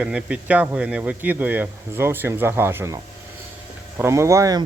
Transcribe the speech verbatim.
Не підтягує, не викидує, зовсім загажено. Промиваємо.